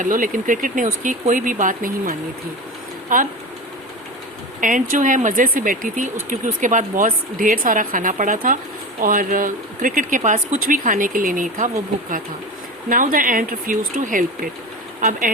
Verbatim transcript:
लो, लेकिन क्रिकेट ने उसकी कोई भी बात नहीं मानी थी। अब एंड जो है मज़े से बैठी थी उस क्योंकि उसके बाद बहुत ढेर सारा खाना पड़ा था और क्रिकेट के पास कुछ भी खाने के लिए नहीं था, वो भूखा था। Now the ant refuse to help it. अब